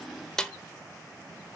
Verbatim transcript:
(no speech)